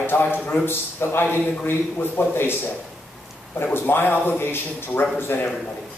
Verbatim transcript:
talked to groups that I didn't agree with what they said. But it was my obligation to represent everybody.